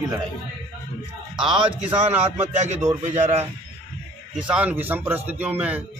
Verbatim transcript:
लड़ाई आज किसान आत्महत्या के दौर पे जा रहा है। किसान विषम परिस्थितियों में